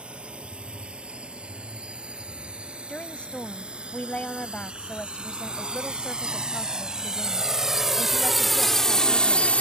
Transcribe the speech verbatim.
During the storm, we lay on our backs so as to present as little surface as possible to the wind, and to let the drift pass over us.